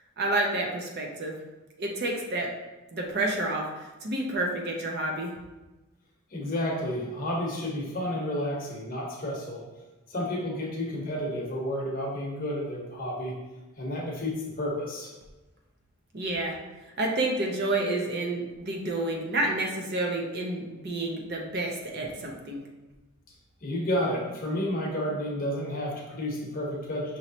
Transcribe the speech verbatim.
I like that perspective. It takes that the pressure off to be perfect at your hobby. Exactly. Hobbies should be fun and relaxing, not stressful. Some people get too competitive or worried about being good at their hobby, and that defeats the purpose. Yeah, I think the joy is in the doing, not necessarily in being the best at something. You got it. For me, my gardening doesn't have to produce the perfect vegetables.